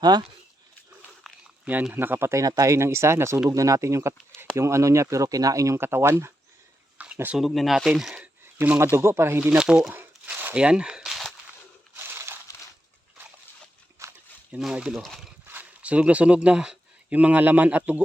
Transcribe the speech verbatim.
Ha? Yan, nakapatay na tayo ng isa. Nasunog na natin yung, yung ano niya, pero kinain yung katawan. Nasunog na natin yung mga dugo para hindi na po. Ayan. Yan mga idol, oh. Sunog na sunog na yung mga laman at dugo.